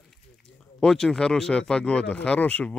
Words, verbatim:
Очень хорошая погода, хороший